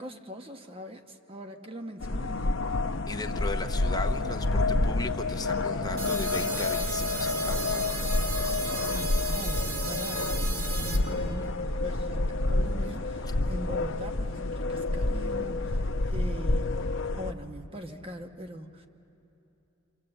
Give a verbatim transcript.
costoso, ¿sabes? Ahora que lo mencionas. Y dentro de la ciudad un transporte público te está rondando de veinte a veinticinco centavos. En Bogotá, porque es caro. Eh, bueno, a mí me parece caro, pero